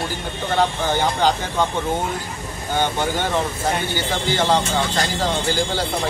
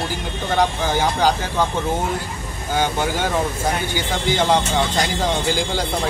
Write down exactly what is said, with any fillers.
Fooding में भी तो अगर आप यहाँ पे आते हैं तो आपको रोल, बर्गर और सैंडविच ये सब भी चाइनीज अवेलेबल है सब।